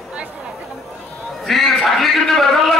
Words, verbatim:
জির থাকলে কিন্তু বেজাল